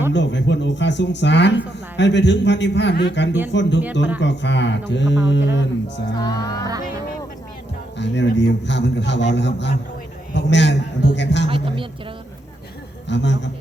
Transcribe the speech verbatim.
โลกให้พ้นโอคาสงสารให้ไปถึงพระนิพพานด้วยกันทุกคนทุกตนก็ขาดเชิญสาธุแม่เราดีพาเพิ่นกับพาเบาแล้วครับพ่อคุณแม่ผูกแขนผ้าเพิ่นเอามาครับ